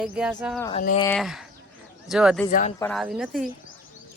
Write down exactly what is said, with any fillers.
ગયા છે અને જો હજી જાન પણ આવી નથી